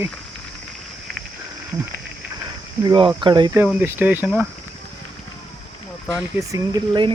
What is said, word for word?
ఇదిగో అక్కడైతే ఉంది స్టేషను. మొత్తానికి సింగిల్ లైన్